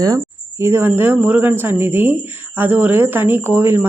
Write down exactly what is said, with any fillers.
இது வந்து முருகன் சந்நிதி. அது ஒரு தனி கோவில்.